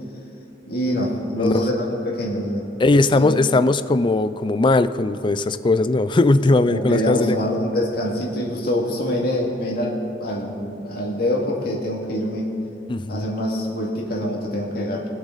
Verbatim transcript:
Y no, los dos No. eran muy pequeños, ¿no? Y estamos, estamos como, como mal con, con estas cosas, ¿no? Últimamente Como con que las cosas de... digamos, tomar un descansito y justo, justo me vine, me vine al, al, al dedo porque tengo que irme a Ujú. hacer unas vuelticas a donde tengo que ir.